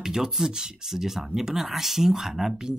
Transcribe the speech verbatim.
比较自己，实际上你不能拿新款呢比